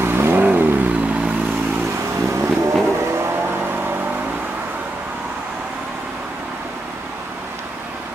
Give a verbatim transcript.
(no speech)